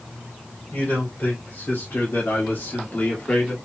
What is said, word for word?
You don't think, sister, that I was simply afraid of